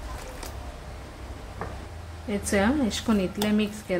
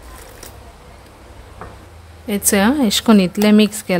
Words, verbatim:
याचं अशें करून इतलें मिक्स केलें